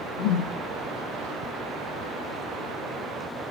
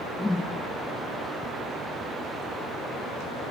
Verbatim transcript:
(no speech)